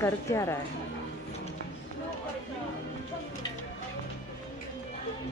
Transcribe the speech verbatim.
कर क्या रहा है।